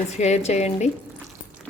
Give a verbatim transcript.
Share చేయండి.